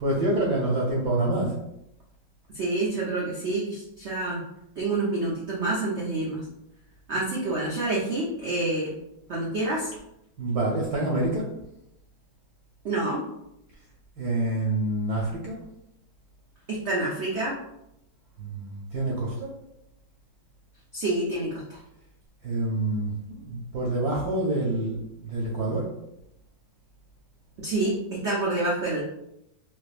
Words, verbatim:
Pues yo creo que nos da tiempo ahora más. Sí, yo creo que sí, ya tengo unos minutitos más antes de irnos. Así que bueno, ya elegí, eh, cuando quieras. Vale, ¿está en América? No, ¿En África? está en África. ¿Tiene costa? Sí, tiene costa. Em, ¿por debajo del, del Ecuador? Sí, está por debajo del,